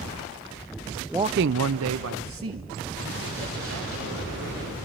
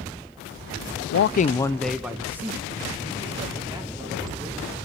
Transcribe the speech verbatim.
walking one day by the sea.